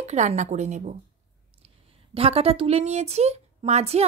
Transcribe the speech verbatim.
রান্না করে নেব। ঢাকাটা তুলে নিয়েছি, মাঝে